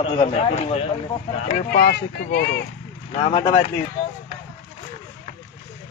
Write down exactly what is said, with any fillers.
এর পাশ একটু বড় না আমারটা বাইরে